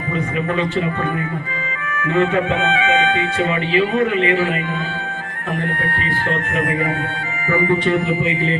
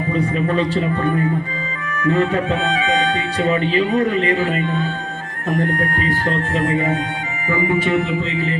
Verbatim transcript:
అప్పుడు శ్రమలు వచ్చినప్పుడు నాయన నూతన తీర్చేవాడు ఎవరు లేరు నాయన. అందరిని బట్టి స్తోత్రమయ్యా. రెండు చేతులు పైకి